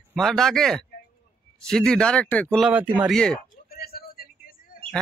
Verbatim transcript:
मार डाके सीधी डायरेक्ट कुल्लाबाती मारिए।